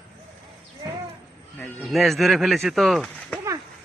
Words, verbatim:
নেজ ধরে ফেলেছে তো।